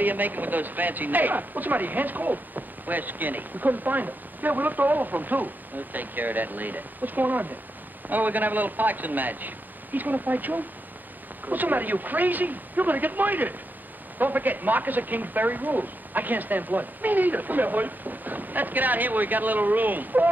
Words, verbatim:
What are you making with those fancy names? Hey, what's the matter? Your hand's cold. Where's Skinny? We couldn't find him. Yeah, we looked all over for him, too. We'll take care of that later. What's going on here? Oh, we're going to have a little boxing match. He's going to fight you? What's the matter? You crazy? You're going to get murdered. Don't forget, markers are Kingsbury rules. I can't stand blood. Me neither. Come here, boy. Let's get out here where we got a little room.